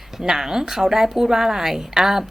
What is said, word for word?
หนังเขาได้พูดว่าอะไรอ่า